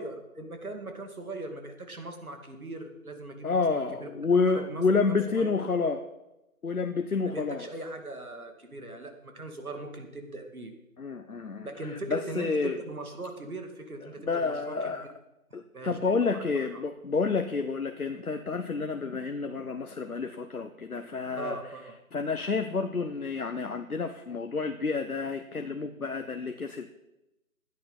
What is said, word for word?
المكان مكان صغير ما بيحتاجش مصنع كبير، لازم اجيب اه مصنع كبير و... ولمبتين وخلاص ولمبتين وخلاص، ما بيحتاجش اي حاجه كبيره يعني، لا مكان صغير ممكن تبدا بيه. لكن فكره ان انت تبدا بمشروع كبير، فكره ان انت تبدا بمشروع كبير. طب بقول لك ايه بقول لك ايه بقول لك انت انت عارف ان انا بما ان بره مصر بقالي فتره وكده، ف اه فانا شايف برضو ان يعني عندنا في موضوع البيئه ده هيكلموك بقى، ده اللي كسب